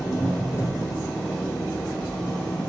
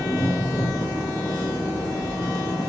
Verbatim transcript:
(no speech)